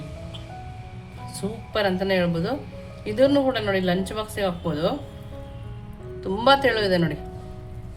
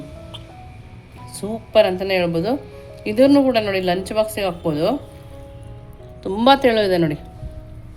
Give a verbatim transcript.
Super ಅಂತಲೇ ಹೇಳ್ಬೋದು. ಇದನ್ನು ಕೂಡ ನೋಡಿ ಲಂಚ್ ಬಾಕ್ಸಿಗೆ ಹಾಕ್ಬೋದು. ತುಂಬ ತೆಳು ಇದೆ ನೋಡಿ.